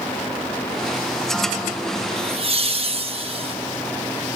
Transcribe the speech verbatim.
(no speech)